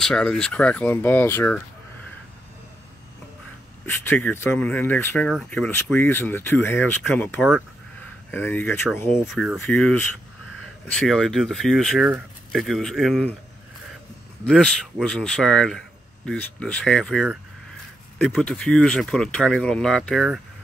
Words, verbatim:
Side of these crackling balls here. Just take your thumb and index finger, give it a squeeze, and the two halves come apart, and then you got your hole for your fuse. See how they do the fuse here? It goes in. This was inside these this half here. They put the fuse and put a tiny little knot there.